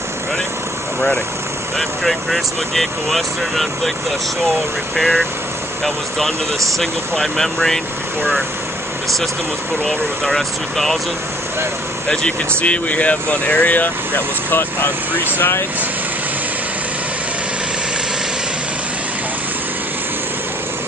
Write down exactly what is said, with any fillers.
Ready? I'm ready. I'm Craig Pearson with Geico Western. I'd like to show a repair that was done to the single ply membrane before the system was put over with our S two thousand. As you can see, we have an area that was cut on three sides.